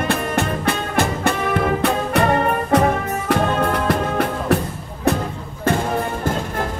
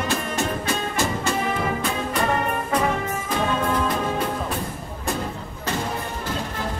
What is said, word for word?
(no speech)